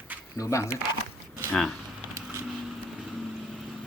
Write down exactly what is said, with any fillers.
ดูบ้างสิอ่า